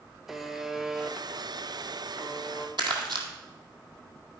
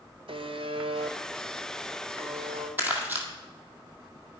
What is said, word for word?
(no speech)